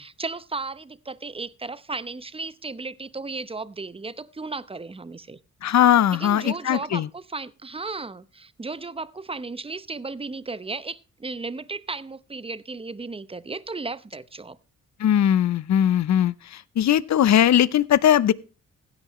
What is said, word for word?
चलो सारी दिक्कतें एक तरफ, फाइनेंशियली स्टेबिलिटी तो ये जॉब दे रही है, तो क्यों ना करें हम इसे? हाँ, लेकिन हाँ, जो जॉब एग्ज़ैक्टली। आपको फाइन हाँ, जो जॉब आपको फाइनेंशियली स्टेबल भी नहीं कर रही है, एक लिमिटेड टाइम ऑफ पीरियड के लिए भी नहीं कर रही है, तो लेफ्ट दैट जॉब। हुँ, हुँ, हुँ। ये तो है, लेकिन पता है अब